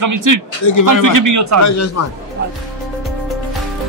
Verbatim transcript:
Coming too. Thank you very much. Thanks for giving me your time. Pleasure is mine. Bye.